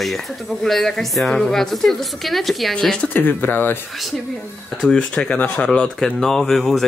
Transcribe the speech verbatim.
Co to w ogóle jakaś stylowa? To, to do sukieneczki, a nie. Przecież to ty wybrałaś. Właśnie wiem. A tu już czeka na Szarlotkę nowy wózek.